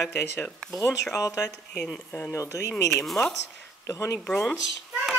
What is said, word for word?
Ik gebruik deze bronzer altijd in uh, nul drie medium matte. De Honey Bronze.